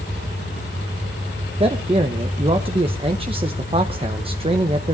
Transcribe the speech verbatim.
Without fearing it, you ought to be as anxious as the foxhounds straining at their